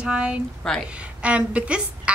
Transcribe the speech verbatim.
tied. Right. Um, but this